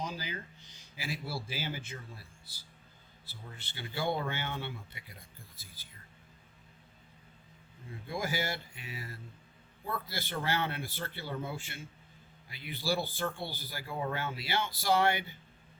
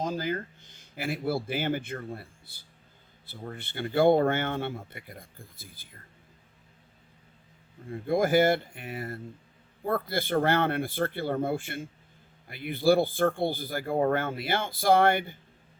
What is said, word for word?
on there, and it will damage your lens. So we're just going to go around. I'm going to pick it up because it's easier. I'm going to go ahead and work this around in a circular motion. I use little circles as I go around the outside